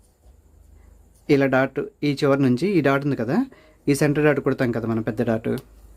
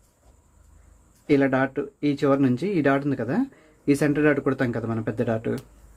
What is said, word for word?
ఇలా డాట్ ఈ చివరి నుంచి ఈ డాట్ ఉంది కదా, ఈ సెంటర్ డాట్ కొడతాం కదా మనం పెద్ద డాట్,